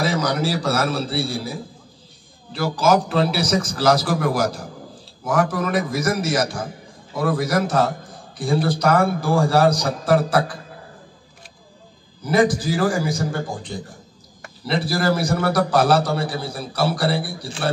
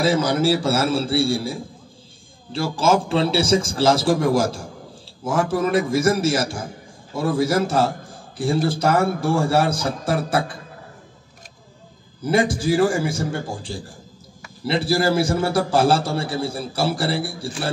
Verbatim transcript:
हमारे माननीय प्रधानमंत्री जी ने जो कॉप छब्बीस ग्लासगो में हुआ था, वहाँ पे उन्होंने एक विजन दिया था, और वो विजन था कि हिंदुस्तान दो हज़ार सत्तर तक नेट जीरो एमिशन पे पहुंचेगा। नेट जीरो एमिशन में तो पहला तो हम एक एमिशन कम करेंगे, जितना